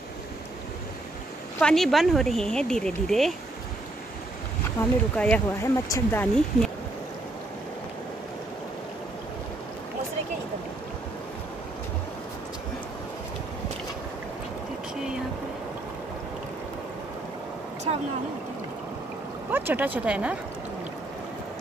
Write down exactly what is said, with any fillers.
पानी बंद हो रहे हैं धीरे धीरे। वहाँ में रुकाया हुआ है मच्छरदानी। देखिए यहाँ पे बहुत छोटा छोटा है ना।